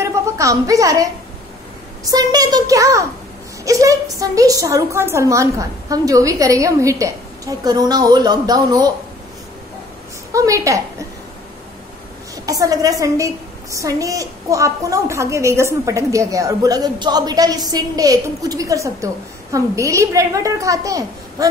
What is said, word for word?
मेरे पापा काम पे जा रहे हैं, संडे तो क्या, it's like Sunday Shahrukh Khan Salman Khan, हम जो भी करेंगे हम हिट है, चाहे कोरोना हो लॉकडाउन हो हम हिट है। ऐसा लग रहा है संडे संडे को आपको ना उठा के वेगस में पटक दिया गया और बोला गया जाओ बेटा ये संडे तुम कुछ भी कर सकते हो। हम डेली ब्रेड बटर खाते हैं